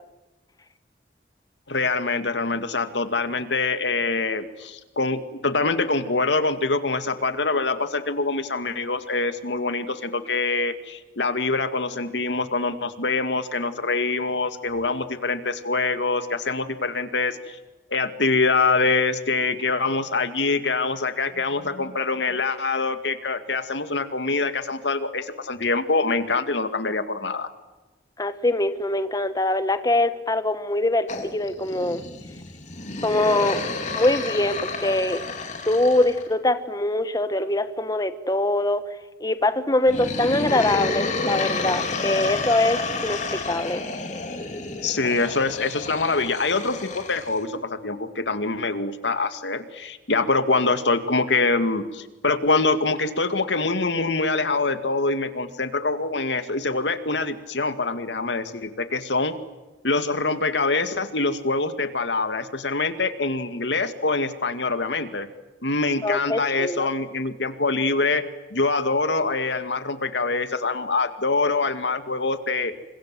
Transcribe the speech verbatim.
Realmente, realmente, o sea, totalmente, eh, con, totalmente concuerdo contigo con esa parte. La verdad, pasar tiempo con mis amigos es muy bonito. Siento que la vibra cuando sentimos, cuando nos vemos, que nos reímos, que jugamos diferentes juegos, que hacemos diferentes eh, actividades, que, que vamos allí, que vamos acá, que vamos a comprar un helado, que, que hacemos una comida, que hacemos algo, ese pasatiempo me encanta y no lo cambiaría por nada. Así mismo, me encanta. La verdad que es algo muy divertido y como, como muy bien, porque tú disfrutas mucho, te olvidas como de todo y pasas momentos tan agradables, la verdad, que eso es inexplicable. Sí, eso es, eso es la maravilla. Hay otros tipos de hobbies o pasatiempos que también me gusta hacer, ya, pero cuando estoy como que, pero cuando como que estoy como que muy, muy, muy, muy alejado de todo y me concentro como en eso y se vuelve una adicción para mí, déjame decirte, que son los rompecabezas y los juegos de palabras, especialmente en inglés o en español, obviamente. Me encanta eso en, en mi tiempo libre. Yo adoro eh, armar rompecabezas, adoro armar juegos de